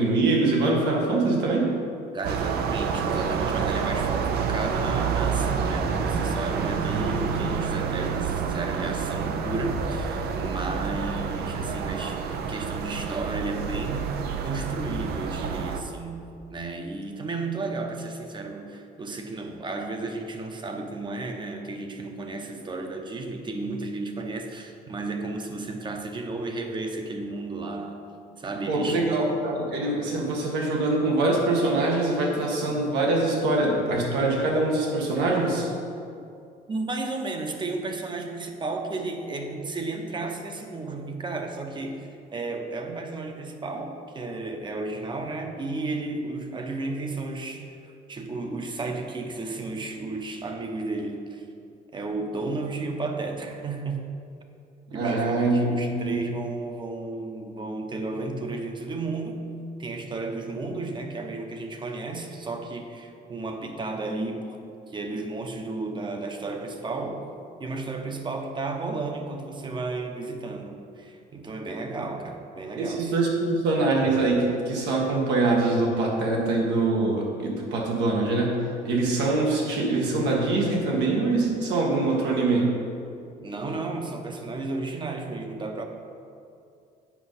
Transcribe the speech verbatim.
Hier hebben ze lá no Final Fantasy também? Cara, exatamente. Os elementos dele mais foco focado na ação, né? Necessariamente de estratégia, de ação pura. Mas, assim, mas questão de história, ele é bem construído, eu diria assim, né? E também é muito legal, pra ser sincero. Eu sei que não, às vezes a gente não sabe como é, né? Tem gente que não conhece as histórias da Disney, tem muita gente que conhece, mas é como se você entrasse de novo e revesse aquele mundo lá, sabe? Pô, que legal. Ele, você, você vai jogando com vários personagens e vai traçando várias histórias, a história de cada um desses personagens? Mais ou menos. Tem um personagem principal que ele é como se ele entrasse nesse mundo. E cara, só que é, é o personagem principal, que é, é original, né? E ele, adivinha quem são os tipo, os sidekicks, assim, os, os amigos dele. É o Donald e o Pateta. E basicamente os três vão, vão, vão tendo aventuras dentro do mundo. Tem a história dos mundos, né, que é a mesma que a gente conhece, só que uma pitada ali, que é dos monstros do, da, da história principal, e uma história principal que tá rolando enquanto você vai visitando. Então é bem legal, cara. Bem legal. Esses dois personagens aí que, que são acompanhados do Pateta e do, e do Pato Donald, né? Eles são, eles são da Disney também ou eles são algum outro anime? Não, não, são personagens originais mesmo, da própria